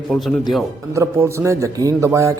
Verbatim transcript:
Police ਨੂੰ ਦਿਓ। ਅੰਦਰ ਪੁਲਿਸ ਨੇ ਯਕੀਨ ਦਿਵਾਇਆ